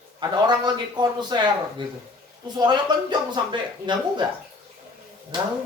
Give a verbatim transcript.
Ada orang lagi konser gitu, tuh suaranya kencang sampai ganggu nggak? Ganggu.